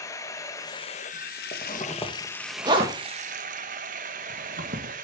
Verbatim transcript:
(no speech)